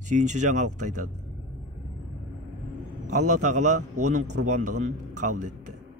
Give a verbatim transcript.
сүйінші жаңалықты айтады. Алла тағала оның құрбандығын қабыл етті.